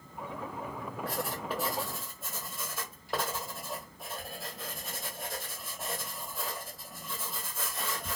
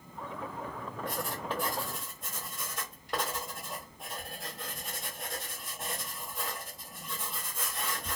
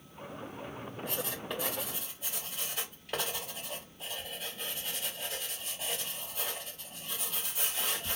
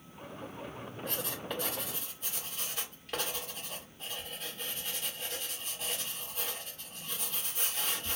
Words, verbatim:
(no speech)